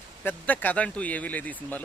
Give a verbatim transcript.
పెద్ద కథ అంటూ ఏమీ లేదు ఈ సినిమాలో.